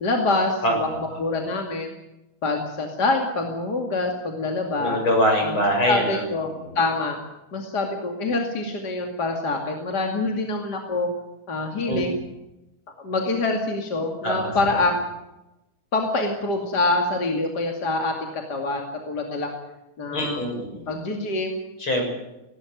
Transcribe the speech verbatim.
labas sa mga Oo. bakuran namin, pagsasal, paghuhugas, Mga paglalaba, gawaing bahay masasabi ano? ko tama, masasabi kong ehersisyo na yun para sa'kin marahil hindi naman ako, ah, hilig, Mm. mag-ehersisyo na Oo. para, ah, pampa-improve sa sarili o kaya sa ating katawan katulad na lang ng Mm, mm. paggi-gym. Siyem